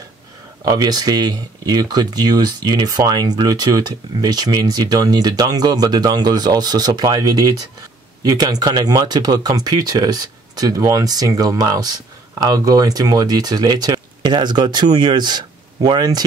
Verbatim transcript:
Obviously you could use unifying Bluetooth, which means you don't need a dongle, but the dongle is also supplied with it. You can connect multiple computers to one single mouse. I'll go into more details later. It has got two years warranty.